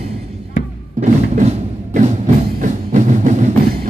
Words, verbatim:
(no speech)